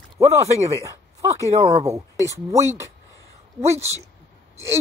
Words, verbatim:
What do I think of it? Fucking horrible. It's weak, which